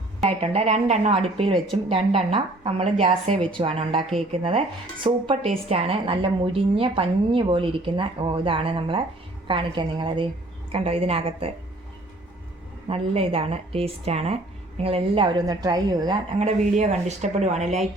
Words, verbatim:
ആയിട്ടുണ്ട്. രണ്ടെണ്ണം അടുപ്പിൽ വെച്ചും രണ്ടെണ്ണം നമ്മൾ ഗ്യാസേ വെച്ചുമാണ് ഉണ്ടാക്കിയിരിക്കുന്നത്. സൂപ്പർ ടേസ്റ്റാണ്. നല്ല മുരിഞ്ഞ പഞ്ഞ് പോലെ ഇരിക്കുന്ന ഇതാണ് നമ്മൾ കാണിക്കാൻ. നിങ്ങളത് കണ്ടോ, ഇതിനകത്ത് നല്ല ഇതാണ്, ടേസ്റ്റാണ്. നിങ്ങളെല്ലാവരും ഒന്ന് ട്രൈ ചെയ്യുക. ഞങ്ങളുടെ വീഡിയോ കണ്ട് ഇഷ്ടപ്പെടുവാണ് ലൈക്ക്